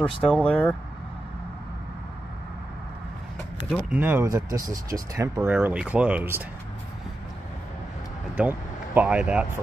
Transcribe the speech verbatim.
are still there. I don't know that this is just temporarily closed. I don't buy that for